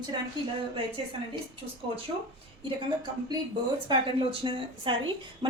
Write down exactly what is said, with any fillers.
ఉంచడానికి ఇలా వెయిట్ చేశానండి, చూసుకోవచ్చు. ఈ రకంగా కంప్లీట్ బర్డ్స్ ప్యాటర్న్లో వచ్చిన శారీ.